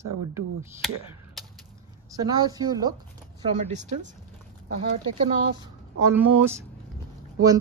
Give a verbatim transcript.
So I would do here. So now if you look from a distance, I have taken off almost one